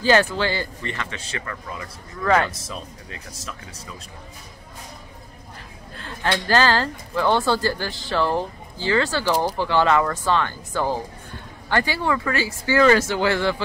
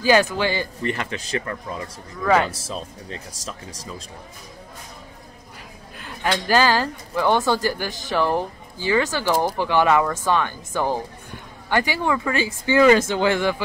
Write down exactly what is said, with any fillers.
Yes, wait. We have to ship our products right. down south, and they got stuck in a snowstorm. And then we also did this show years ago, Forgot Our Sign. So I think we're pretty experienced with the